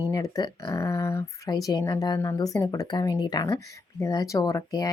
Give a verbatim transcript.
മീനെടുത്ത് fry ചെയ്യുന്നുണ്ട്. അത് നന്ദൂസിന് കൊടുക്കാൻ വേണ്ടിയിട്ടാണ്. പിന്നെ ഇതാ ചോറൊക്കെ